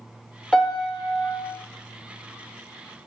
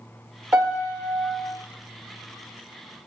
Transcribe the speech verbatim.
(no speech)